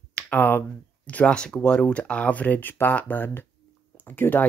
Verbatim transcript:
Um, Jurassic World, average. Batman, good